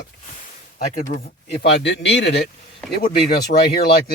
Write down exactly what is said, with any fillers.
I could, if I didn't needed it, it would be just right here like this.